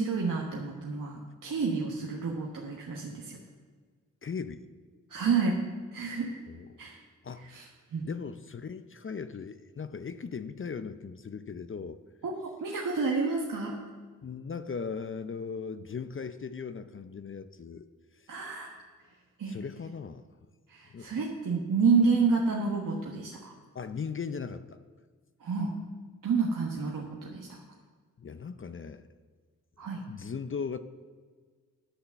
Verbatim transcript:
白いなって思ったのは、警備をするロボットがいるらしいんですよ。警備。はい。おあ、うん。でもそれに近いやつ、なんか駅で見たような気もするけれど、お、見たことありますか？なんかあの巡回してるような感じのやつ、それかな。それって人間型のロボットでしたか？あ、人間じゃなかった。うん。どんな感じのロボットでしたか？いや、なんかね、はい。寸胴が